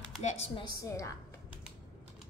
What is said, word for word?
Let's mess it up.